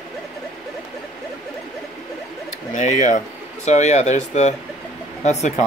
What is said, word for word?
And there you go. So yeah, there's the, that's the con.